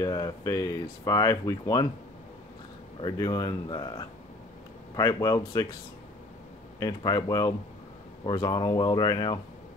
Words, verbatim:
Uh, phase five, week one. We're doing uh, pipe weld, six inch pipe weld, horizontal weld right now.